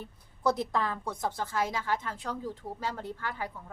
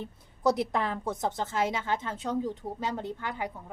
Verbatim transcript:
กดติดตามกด ซับสไครบ์ นะคะทางช่อง ยูทูบ แม่มะลิผ้าไทยของเรา